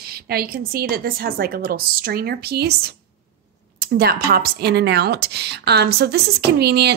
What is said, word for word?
Now you can see that this has like a little strainer piece that pops in and out. Um, so this is convenient